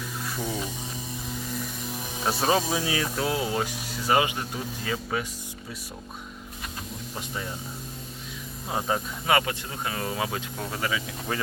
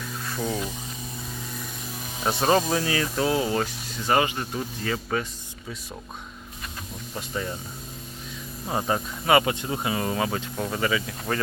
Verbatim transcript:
Фу. Зроблені, то ось завжди тут є пісок. От, постійно. Ну а так, ну а під сідухами, мабуть, по попередніх